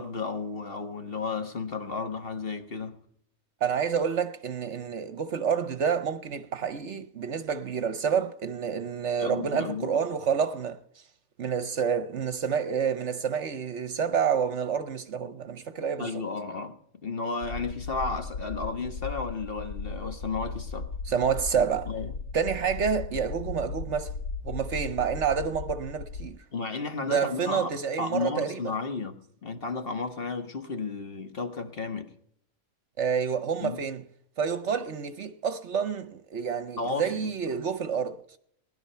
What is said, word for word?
الأرض أو أو اللي هو سنتر الأرض، حاجة زي كده. انا عايز اقول لك ان ان جوف الارض ده ممكن يبقى حقيقي بنسبه كبيره، لسبب ان ان طب ربنا قال في القران: وخلقنا من الس... من السماء من السماء سبع ومن الارض مثلهن. انا مش فاكر ايه أيوه بالظبط. أه أه إن هو يعني في سبع أس- الأراضين السبع وال... وال... والسماوات السبع. سماوات السبع. أيوه. تاني حاجه ياجوج وماجوج مثلا، هما فين مع ان عددهم اكبر مننا بكتير؟ ومع إن إحنا دلوقتي عندنا ضعفنا تسعين مره أقمار تقريبا. صناعية، يعني أنت عندك أقمار صناعية بتشوف الكوكب كامل. ايوه، هما فين؟ فيقال ان في اصلا يعني طوابق. زي جوف الارض.